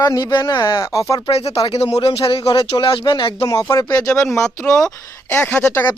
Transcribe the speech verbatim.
নিবেন অফার প্রাইসে তারা কিন্তু মরিয়ম শাড়ির ঘরে চলে আসবেন, একদম অফারে পেয়ে যাবেন মাত্র এক হাজার টাকা।